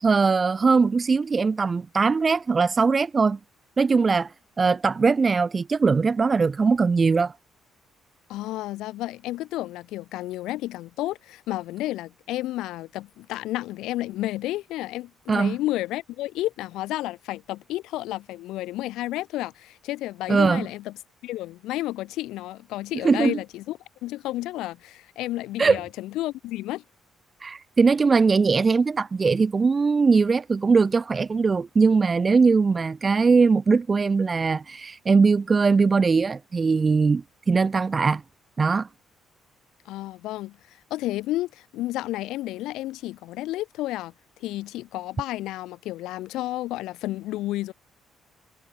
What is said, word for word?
Hờ, hơn một chút xíu thì em tầm tám rep hoặc là sáu rep thôi. Nói chung là ờ, tập rep nào thì chất lượng rep đó là được, không có cần nhiều đâu. À, ra vậy. Em cứ tưởng là kiểu càng nhiều rep thì càng tốt. Mà vấn đề là em mà tập tạ nặng thì em lại mệt ấy. Nên là em thấy À, mười rep hơi ít à. Hóa ra là phải tập ít hơn là phải mười đến mười hai rep thôi à. Chứ thì bấy lâu nay ờ. là em tập sai rồi. May mà có chị nó có chị ở đây là chị giúp em chứ không chắc là em lại bị ờ, chấn thương gì mất. Thì nói chung là nhẹ nhẹ thì em cứ tập vậy thì cũng nhiều rep thì cũng được, cho khỏe cũng được, nhưng mà nếu như mà cái mục đích của em là em build cơ, em build body á, thì thì nên tăng tạ đó. À, vâng. Ơ thế ừm, dạo này em đến là em chỉ có deadlift thôi à. Thì chị có bài nào mà kiểu làm cho gọi là phần đùi